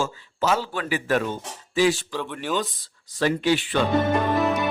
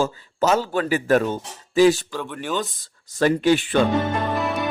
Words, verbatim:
ಪಾಲ್ಗೊಂಡಿದ್ದರು. ತೇಜ್ ಪ್ರಭು ನ್ಯೂಸ್, ಸಂಕೇಶ್ವರ್.